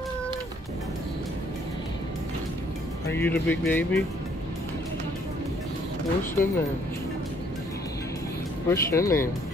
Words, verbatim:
Are you the big baby? What's your name? What's your name?